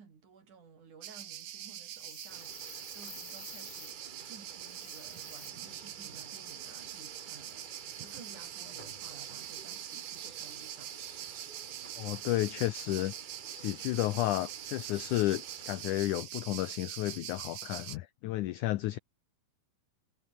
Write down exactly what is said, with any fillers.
很多这种流量明星或者是偶像都已经都开始进军这个短视频啊、电影啊这一块了，就更加多元化了吧？就在喜剧这条路上。哦，对，确实，喜剧的话，确实是感觉有不同的形式会比较好看，因为你像之前。